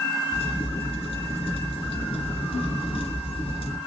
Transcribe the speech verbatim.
(no speech)